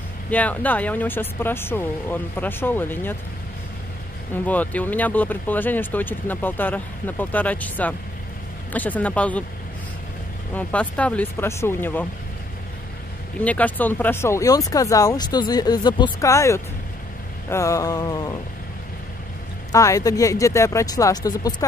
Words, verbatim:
Я, да, я у него сейчас спрошу, он прошел или нет. Вот, и у меня было предположение, что очередь на полтора, на полтора часа. А сейчас я на паузу поставлю и спрошу у него. И мне кажется, он прошел. И он сказал, что за, запускают... Э, а, это где, где-то я прочла, что запускают...